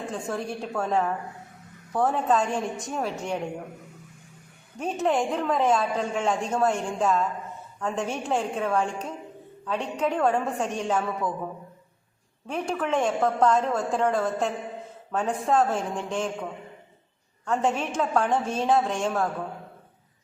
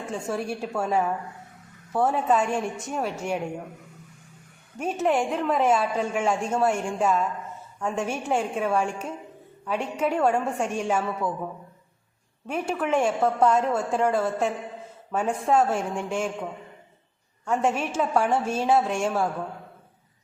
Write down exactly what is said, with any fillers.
சொருகிட்டு போனால் போன காரியம் நிச்சயம் வெற்றியடையும். வீட்டில் எதிர்மறை ஆற்றல்கள் அதிகமாக இருந்தால் அந்த வீட்டில் இருக்கிறவாளுக்கு அடிக்கடி உடம்பு சரியில்லாமல் போகும். வீட்டுக்குள்ளே எப்போ பாரு ஒருத்தரோட ஒருத்தர் மனஸ்தாபம் இருந்துகிட்டே இருக்கும். அந்த வீட்டில் பணம் வீணாக விரயமாகும்.